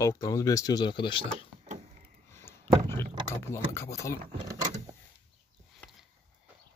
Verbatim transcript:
tavuklarımızı besliyoruz arkadaşlar. Şöyle kapılarını kapatalım.